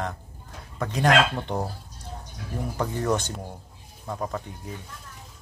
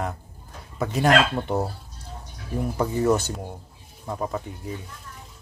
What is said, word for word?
pag ginamit mo to, yung pag-yoyosi mo mapapatigil.